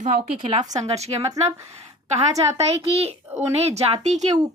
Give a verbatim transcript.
भेदभाव के खिलाफ संघर्ष किया। मतलब कहा जाता है कि उन्हें जाति के ऊपर